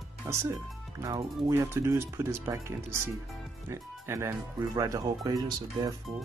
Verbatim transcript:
That's it. Now all we have to do is put this back into C, and then rewrite the whole equation. So therefore